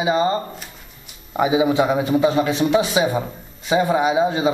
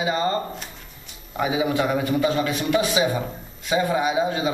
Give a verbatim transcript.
على عدد متكامل ثمانية عشر ناقص ثمانية عشر صفر صفر على جذر